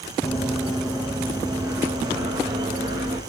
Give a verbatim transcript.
(no speech)